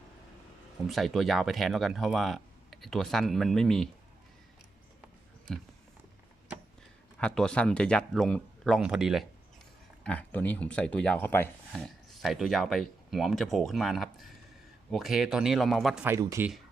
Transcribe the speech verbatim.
ผมใส่ตัวยาวไปแทนแล้วกันเพราะว่าตัวสั้นมันไม่มีถ้าตัวสั้นมันจะยัดลงร่องพอดีเลยอ่ะตัวนี้ผมใส่ตัวยาวเข้าไปใส่ตัวยาวไปหัวมันจะโผล่ขึ้นมานะครับโอเคตอนนี้เรามาวัดไฟดูที